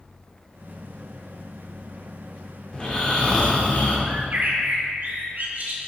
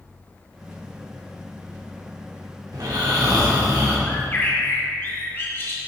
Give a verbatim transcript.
(no speech)